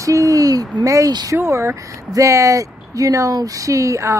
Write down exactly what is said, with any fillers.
She made sure that, you know, she uh,